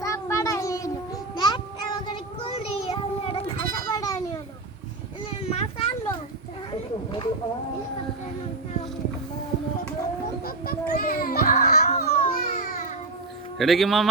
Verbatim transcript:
এটা কি মামা?